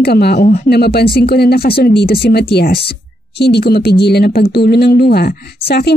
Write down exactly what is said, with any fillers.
Kamao na mapansin ko na nakasunod dito si Matias. Hindi ko mapigilan ang pagtulo ng luha sa aking